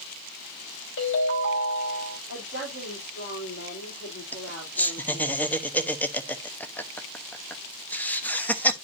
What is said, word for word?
A dozen strong men couldn't pull out those.